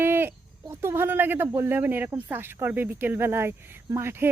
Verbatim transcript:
কত ভালো লাগে তা বললে হবে না। এরকম চাষ করবে বিকেলবেলায় মাঠে